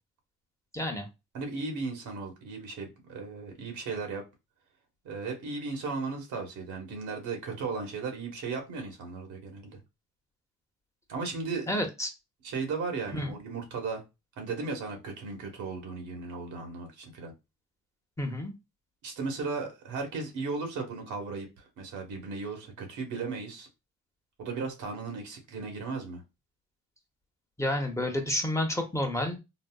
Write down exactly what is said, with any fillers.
Yani Hani iyi bir insan ol, iyi bir şey, e, iyi bir şeyler yap. E, hep iyi bir insan olmanızı tavsiye ederim. Dinlerde kötü olan şeyler iyi bir şey yapmayan insanlar oluyor genelde. Ama şimdi evet. şey de var yani Hı o yumurtada hani dedim ya sana kötünün kötü olduğunu, iyinin olduğunu anlamak için filan. hı. Hı. İşte mesela herkes iyi olursa bunu kavrayıp mesela birbirine iyi olursa kötüyü bilemeyiz. O da biraz Tanrı'nın eksikliğine girmez mi? Yani böyle düşünmen çok normal.